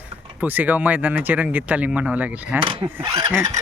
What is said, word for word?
पुसेगाव मैदानाची रंगीत तालीम म्हणावं लागेल. हा